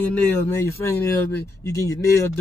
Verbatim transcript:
Your nails, man, your fingernails, man, you get your nails done.